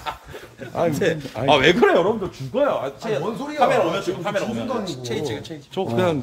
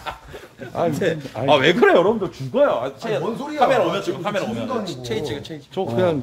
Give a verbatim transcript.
아니, 아니, 아 왜 그래 여러분들 죽어요. 아니, 뭔 소리야? 카메라 오면 지금 카메라 오면 체인 찍어 체인. 저 그냥